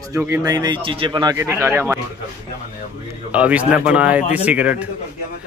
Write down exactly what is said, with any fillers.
जो कि नई नई चीजें बना के दिखा रहे हमारी। अब इसने बनाई थी सिगरेट।